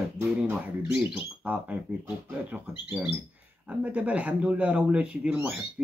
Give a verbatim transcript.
دايرين واحد البيت وقطاقين فيه كوبلات وخدامين. اما دابا الحمد لله راه ولا شي ديال المحفز